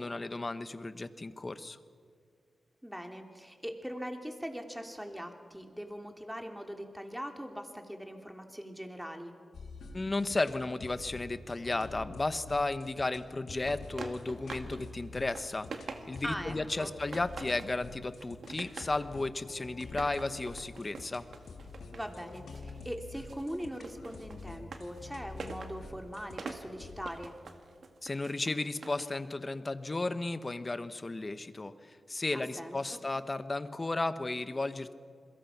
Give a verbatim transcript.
alle domande sui progetti in corso. Bene, e per una richiesta di accesso agli atti, devo motivare in modo dettagliato o basta chiedere informazioni generali? Non serve una motivazione dettagliata, basta indicare il progetto o documento che ti interessa. Il Ah, diritto di accesso ecco, agli atti è garantito a tutti, salvo eccezioni di privacy o sicurezza. va bene. E se il comune non risponde in tempo, c'è un modo formale per sollecitare? Se non ricevi risposta entro trenta giorni, puoi inviare un sollecito. Se Ha la senso? risposta tarda ancora, puoi rivolgerti